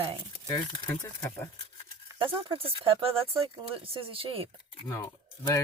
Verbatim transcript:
thing. There's Princess Peppa. That's not Princess Peppa. That's like Susie Sheep. No, there's